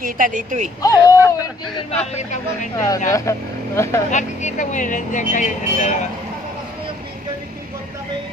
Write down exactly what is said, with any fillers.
Kita dito eh. Oo, oh, hindi na makakita mo nandiyan na. Nakikita mo yun, nandiyan kayo.